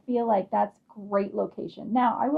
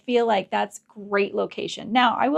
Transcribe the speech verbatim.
feel like that's great location. Now, I will